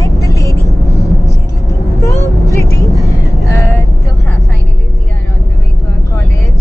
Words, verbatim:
like the lady. She's looking so pretty. Uh, so हाँ, finally we are on the way to our college.